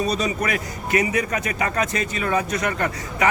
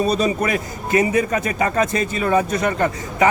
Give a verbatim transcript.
অনুমোদন করে কেন্দ্রের কাছে টাকা চেয়েছিল রাজ্য সরকার, তার